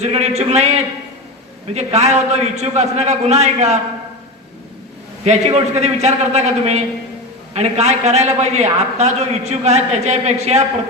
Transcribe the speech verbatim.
दुसरीकडे इच्छुक नाही आहेत. म्हणजे काय होतं, इच्छुक असणं का गुन्हा आहे का, त्याची गोष्ट कधी विचार करता का तुम्ही? आणि काय करायला पाहिजे? आता जो इच्छुक आहे त्याच्यापेक्षा